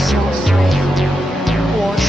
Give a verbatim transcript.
小水，我